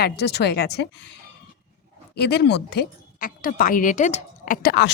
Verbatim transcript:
Adjust হয়ে গেছে। এদের মধ্যে একটা পাইরেটেড, একটা